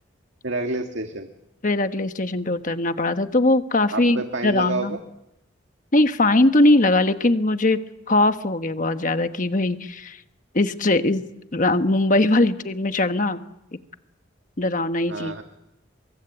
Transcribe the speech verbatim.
फिर अगले स्टेशन। फिर अगले स्टेशन पे उतरना पड़ा था, तो वो काफी आप पे फाइन लगा डरावना। होगा। नहीं, फाइन तो नहीं लगा, लेकिन मुझे खौफ हो गया बहुत ज्यादा कि भाई इस ट्रे इस रा- मुंबई वाली ट्रेन में चढ़ना एक डरावना ही चीज। हाँ।